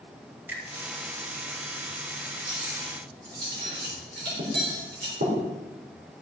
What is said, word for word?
(no speech)